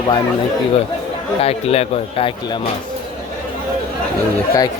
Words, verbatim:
বাইরে কি কয় কাইকলা কয় কাইকলা মাছ কাইকলা